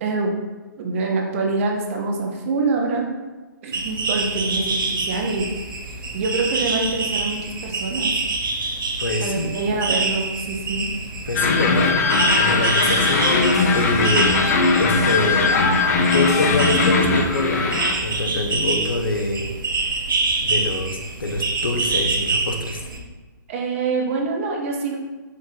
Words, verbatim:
Eh, en la actualidad estamos a full ahora con la inteligencia artificial y yo creo que le va a interesar a muchas personas. Pues para que vayan a verlo, sí, sí. Pues sí, de los, de los dulces y los postres. Eh, bueno, no, yo sí